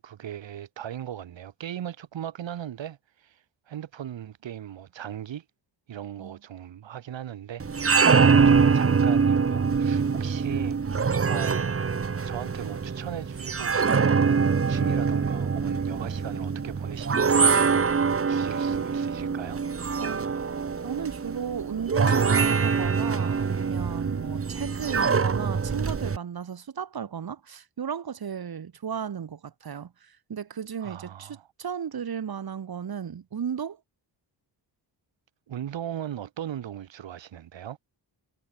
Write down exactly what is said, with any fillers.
그게 다인 것 같네요. 게임을 조금 하긴 하는데, 핸드폰 게임 뭐 장기? 이런 거 좀 하긴 하는데, 그건 좀 잠깐이고요. 혹시, 어, 저한테 뭐 추천해 주시고 싶은 취미라던가, 혹은 여가 시간을 어떻게 보내시는지 주실 수 있으실까요? 저는 주로 운동하거나 아니면 뭐 책을 읽거나 친구들 만나서 수다 떨거나 이런 거 제일 좋아하는 것 같아요. 근데 그중에 이제 아, 추천드릴 만한 거는 운동? 운동은 어떤 운동을 주로 하시는데요?